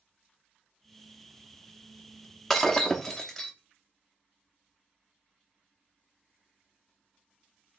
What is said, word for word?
(no speech)